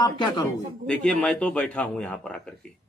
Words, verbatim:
आप क्या करोगे? देखिए मैं तो बैठा हूँ यहाँ पर आकर के,